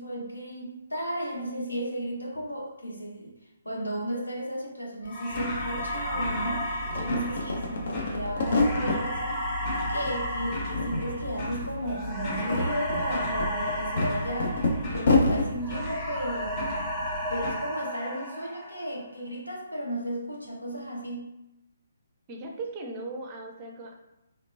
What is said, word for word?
fue gritar, yo no sé si ese grito como que se, cuando uno está en esas situaciones sí se escucha o no, yo no sé si es porque baja las piernas, que, que, que sientes que haces como, como un ruido para, para respirar ya, yo creo que hace un tiempo, pero, pero es como estar en un sueño que, que gritas pero no se escucha, cosas así. Fíjate que no, ah, o sea,